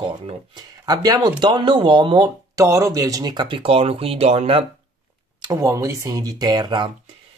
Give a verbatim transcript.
Capricorno. Abbiamo donna, uomo, Toro, Vergine, Capricorno, quindi donna, uomo di segni di terra.